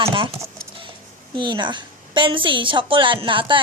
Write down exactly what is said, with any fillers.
นะนี่นะเป็นสีช็อกโกแลตนะแต่